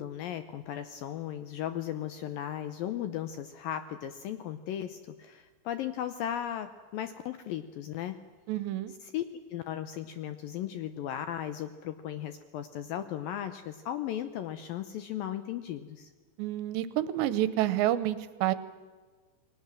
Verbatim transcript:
né, comparações, jogos emocionais ou mudanças rápidas sem contexto podem causar mais conflitos, né? Uhum. Se ignoram sentimentos individuais ou propõem respostas automáticas, aumentam as chances de mal-entendidos. Hum, e quando uma dica realmente faz